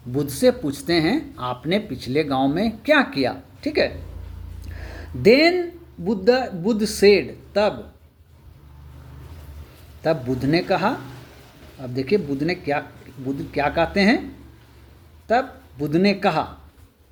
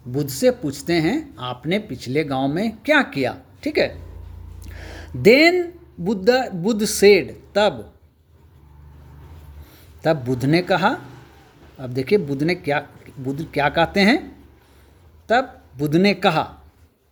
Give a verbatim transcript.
बुद्ध से पूछते हैं आपने पिछले गांव में क्या किया, ठीक है। देन बुद्ध बुद्ध सेड, तब तब बुद्ध ने कहा, अब देखिए बुद्ध ने क्या बुद्ध क्या कहते हैं, तब बुद्ध ने कहा,